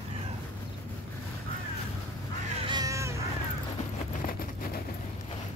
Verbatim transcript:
(no speech)